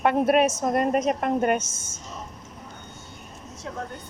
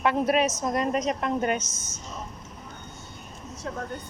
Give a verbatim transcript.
Pang dress, maganda siya pang dress. Hindi siya bagay sa